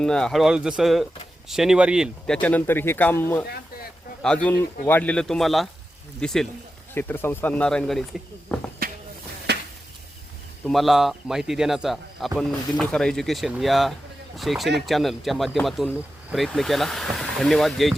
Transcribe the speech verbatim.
हळूहळू जसं शनिवार येईल त्याच्यानंतर हे काम अजून वाढलेलं तुम्हाला दिसेल. क्षेत्र संस्थान नारायणगडचे तुम्हाला माहिती देण्याचा आपण बिंदुसारा एज्युकेशन या शैक्षणिक चॅनलच्या माध्यमातून प्रयत्न केला. धन्यवाद. जय